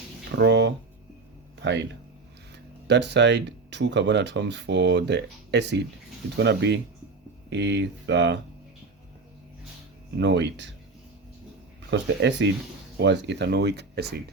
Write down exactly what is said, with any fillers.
propyl. That side, two carbon atoms for the acid. It's gonna be ethanoate, because the acid was ethanoic acid.